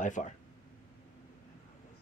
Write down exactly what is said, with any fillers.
by far.